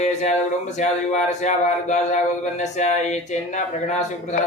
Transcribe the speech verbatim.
Bhardwaj